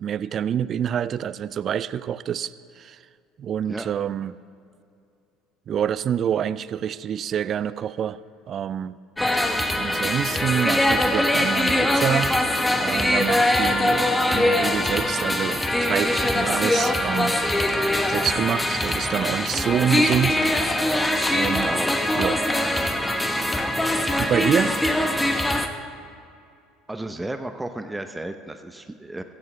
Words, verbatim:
mehr Vitamine beinhaltet, als wenn es so weich gekocht ist. Und Ja. ähm, ja, das sind so eigentlich Gerichte, die ich sehr gerne koche. Ähm, ansonsten mache ich natürlich auch gerne mal Pizza. Ähm, da mache ich viel, viel selbst, also Teig und alles ähm, selbst gemacht. Das ist dann auch nicht so ungesund. Ähm, ja. Bei dir? Also selber kochen eher selten. Das ist äh,